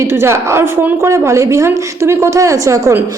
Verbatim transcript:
ঋতুজা আর phone করে বলে, বিহান তুমি কোথায় আছো এখন?